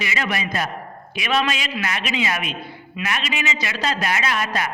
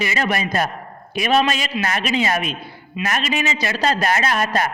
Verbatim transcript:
તેડા બાંધ્યા. એવામાં એક નાગણી આવી. નાગણીને ચડતા દાડા હતા.